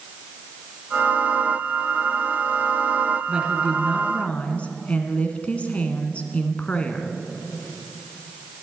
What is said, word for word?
But he did not rise and lift his hands in prayer.